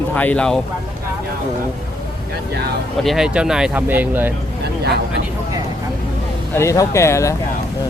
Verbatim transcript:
ไทยเราโอ้ก้านยาววันนี้ให้เจ้านายทำเองเลยก้านยาวอันนี้เท่าแก่ครับอันนี้เท่าแก่แล้ว